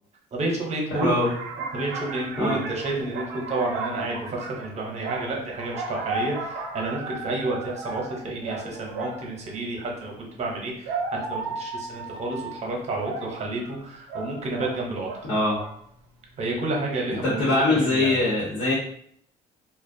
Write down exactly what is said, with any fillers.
طبيعة شغلي أنت حلو أوي. طبيعة شغلي أنتم آه. أنت شايف إن ده تكون طبعًا إن أنا قاعد مفخد مش باعمل أي حاجة، لأ دي حاجة مش واقعية، أنا ممكن في أي وقت يحصل عُطل تلاقيني أساسًا قُمت من سريري حتى لو كنت باعمل إيه، حتى لو ما كنتش لسه نمت خالص واتحركت على العُطل وحليته، أو ممكن أبات جنب العُطل. آه. فهي كل حاجة ليها أنت بتبقى مميزات عامل وليها زي زي